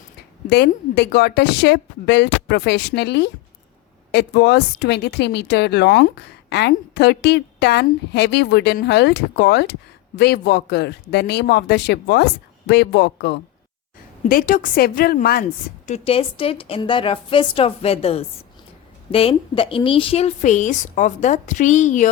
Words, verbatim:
Then they got a ship built professionally. It was twenty-three meter long and thirty ton heavy wooden hull called Wavewalker. The name of the ship was Wavewalker. They took several months to test it in the roughest of weathers. Then the initial phase of the three-year